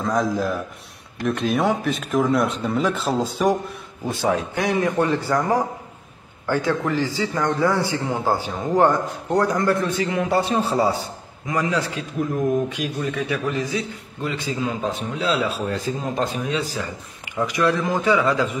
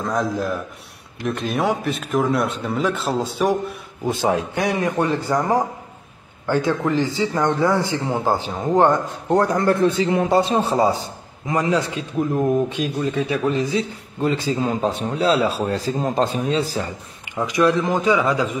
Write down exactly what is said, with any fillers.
مع لو كليون بيسك تورنور خدم لك خلصتو وصاي. كاين اللي يقول لك زعما اي تاكل لي الزيت نعاود لها سيغمونطاسيون، هو هو تعملت له سيغمونطاسيون خلاص. هما الناس كي تقولوا كي يقول لك تاكل لي الزيت يقول لك سيغمونطاسيون، لا لا خويا سيغمونطاسيون هي السهل. راك تشوف هذا الموتور هذا